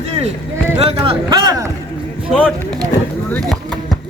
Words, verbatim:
shot